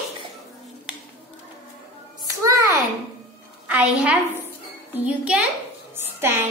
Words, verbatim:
Swan. I have, you can stand